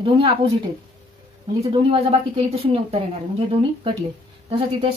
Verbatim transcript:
दोन्ही अपोजिट आहेत, म्हणजे इथे दोन्ही वजाबाकी केली तर शून्य उत्तर येणार आहे, म्हणजे दोन्ही कटले. तसंच इथे